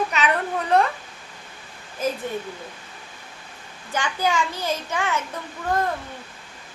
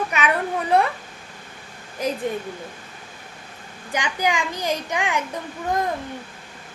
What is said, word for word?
কারণ হলো এই যে এগুলো, যাতে আমি এইটা একদম পুরো